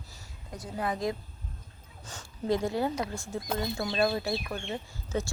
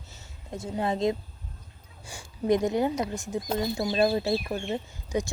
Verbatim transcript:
তাই জন্য আগে বেঁধে নিলাম, তারপরে সিঁদুর পরলাম। তোমরাও এটাই করবে। তো